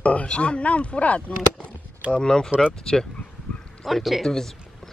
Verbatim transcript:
Așa. Am, n-am furat, nu știu. Am, n-am furat? Ce? Orice. Hai,